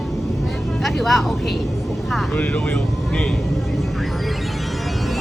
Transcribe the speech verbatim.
ก็ถือว่าโอเคคุ้มค่าดูดิดูวิวนี่